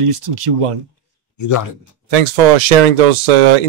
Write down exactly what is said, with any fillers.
least in Q one. You got it. Thanks for sharing those uh,